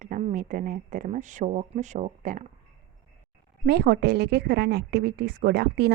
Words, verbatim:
නම් මෙතන ඇත්තටම ෂෝක්ම ෂෝක් තැනක්. මේ හොටෙල් එකේ කරන්න ඇක්ටිවිටීස් ගොඩක් තියෙනවා.